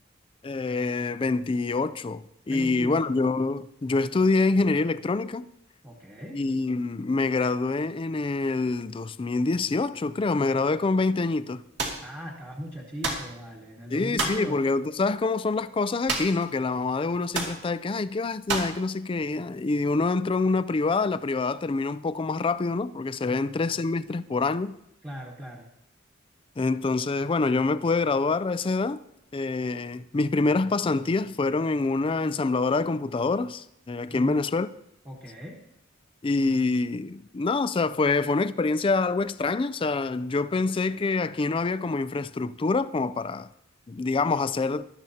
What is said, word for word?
Eh, veintiocho. Y bueno, veintiocho. yo, yo estudié ingeniería electrónica Ok. y me gradué en el dos mil dieciocho, creo. Me gradué con veinte añitos. Ah, estabas muchachito, vale. En el Sí, sí, dos mil ocho. porque tú sabes cómo son las cosas aquí, ¿no? Que la mamá de uno siempre está de que, ay, ¿qué vas a estudiar? Que no sé qué. Y uno entró en una privada, la privada termina un poco más rápido, ¿no? Porque se ven tres semestres por año. Claro, claro. Entonces, bueno, yo me pude graduar a esa edad. Eh, mis primeras pasantías fueron en una ensambladora de computadoras, eh, aquí en Venezuela. Ok. Y no, o sea, fue, fue una experiencia algo extraña. O sea, yo pensé que aquí no había como infraestructura como para, digamos, hacer